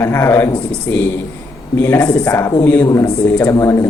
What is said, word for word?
พันห้าร้อยหกสิบสี่มีนักศึกษาผู้มีผู้หนังสือจำนวนหนึ่ง